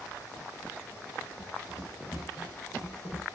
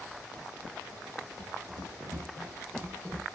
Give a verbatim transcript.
(no speech)